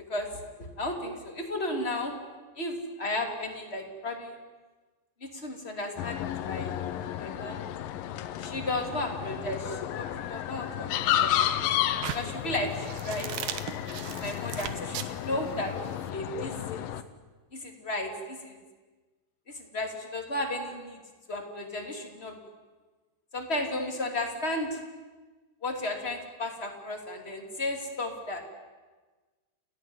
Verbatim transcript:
because I don't think so. Even though now, if I have any like probably little misunderstanding with my my mom, she does not apologize. She, no, she does not want to apologize because she'll be like she's right. She's my mother, so she should know that okay, this is this is right. This is this is right. So she does not have any need to apologize. It should not be. Sometimes they'll misunderstand what you are trying to pass across and then say stuff that